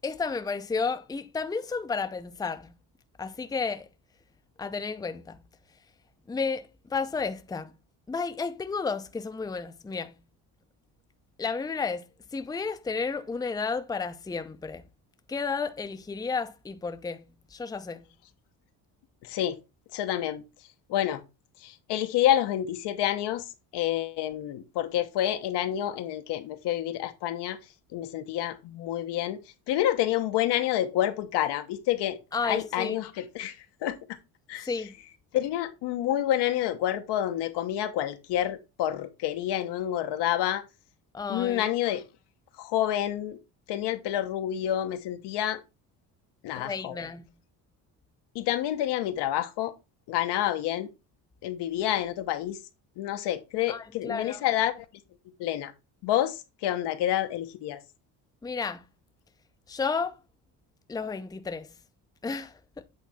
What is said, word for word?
esta me pareció, y también son para pensar, así que a tener en cuenta. Me pasó esta. Ay, ay, tengo dos que son muy buenas, mira. La primera es, si pudieras tener una edad para siempre, ¿qué edad elegirías y por qué? Yo ya sé. Sí, yo también. Bueno, elegiría los veintisiete años eh, porque fue el año en el que me fui a vivir a España y me sentía muy bien. Primero tenía un buen año de cuerpo y cara, viste que Ay, hay sí. años que... sí. Tenía un muy buen año de cuerpo donde comía cualquier porquería y no engordaba. Ay. Un año de joven, tenía el pelo rubio, me sentía nada Reina. joven. Y también tenía mi trabajo, ganaba bien, vivía en otro país, no sé, creo que claro. en esa edad me sentí plena. ¿Vos qué onda? ¿Qué edad elegirías? Mira, yo los veintitrés.